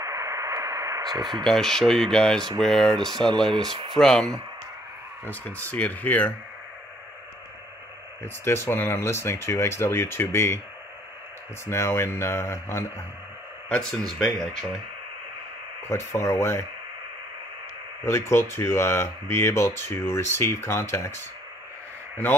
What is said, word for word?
So if you guys show you guys where the satellite is from, you guys can see it here. It's this one that I'm listening to, X W two B. It's now in uh, on Hudson's Bay, actually, quite far away. Really cool to uh, be able to receive contacts.